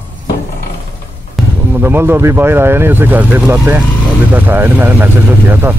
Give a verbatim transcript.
मुदम्मल तो अभी बाहर आया नहीं, उसे घर से बुलाते हैं, अभी तक आया नहीं, मैंने मैसेज तो किया था।